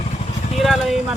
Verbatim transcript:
Tira lang yung